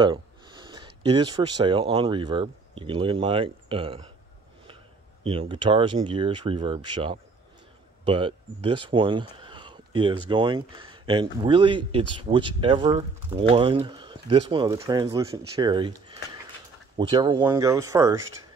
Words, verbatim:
So it is for sale on Reverb. You can look at my, uh, you know, Guitars and Gears Reverb shop. But this one is going, and really it's whichever one, this one or the translucent cherry, whichever one goes first